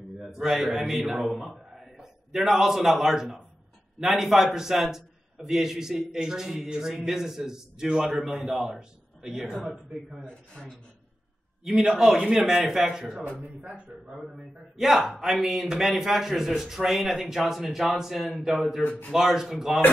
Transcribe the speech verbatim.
Maybe that's right. I mean, to roll them up. They're not also not large enough. ninety-five percent of the H V A C businesses do under a million dollars a year. You're talking about the big kind of train. You mean, a, oh, you mean a manufacturer? Oh, a manufacturer. Why would a manufacturer? Yeah, I mean, the manufacturers, there's Trane, I think Johnson and Johnson, they're large conglomerates.